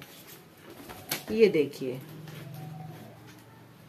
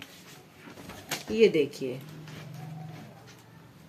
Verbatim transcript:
ये देखिए